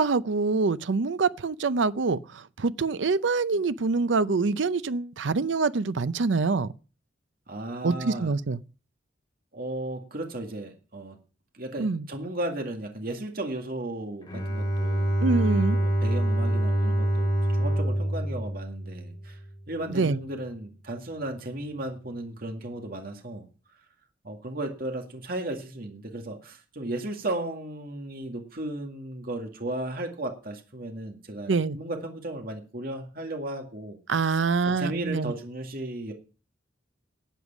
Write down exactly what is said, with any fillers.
하고 전문가 평점하고 보통 일반인이 보는 거하고 의견이 좀 다른 영화들도 많잖아요. 어떻게 아. 생각하세요? 어 그렇죠. 이제 어 약간 음. 전문가들은 약간 예술적 요소 같은 것도 음음. 뭐 배경음악이나 뭐 이런 것도 조 종합적으로 평가하는 경우가 많은데 일반 네. 대중들은 단순한 재미만 보는 그런 경우도 많아서 어 그런 거에 따라서 좀 차이가 있을 수는 있는데 그래서 좀 '예술성이 높은 거를 좋아할 것 같다.' 싶으면은 제가 네. 전문가 평점을 많이 고려하려고 하고 어 아 재미를 더 네. 중요시 여